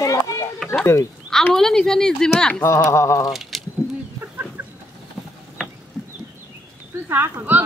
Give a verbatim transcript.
আলু হলে নিচে নিচ দিবে না হ্যাঁ হ্যাঁ হ্যাঁ তুই চা খাও